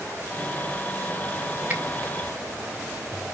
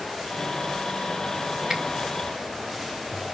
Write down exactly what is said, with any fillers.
(no speech)